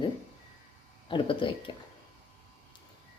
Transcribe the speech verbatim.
അടുപ്പത്ത് വയ്ക്കാം.